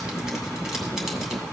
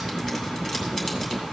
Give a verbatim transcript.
(no speech)